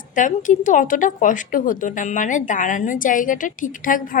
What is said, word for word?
আসতাম কিন্তু অতটা কষ্ট হতো না, মানে দাঁড়ানোর জায়গাটা ঠিকঠাকভাবে